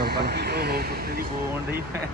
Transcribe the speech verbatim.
ਬਾਕੀ ਉਹ ਕੁੱਤੇ ਦੀ ਬੋ ਆਉਣ ਡਈ